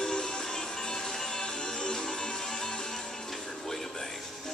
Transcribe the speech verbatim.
(no speech)